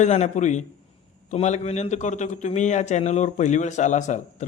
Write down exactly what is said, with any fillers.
जाण्यापूर्वी तुम्हाला विनंती करतो की तुम्ही या चॅनलवर पहिली वेळेस आला असाल तर